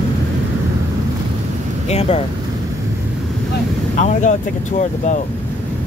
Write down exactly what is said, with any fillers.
Amber. What? I want to go take a tour of the boat.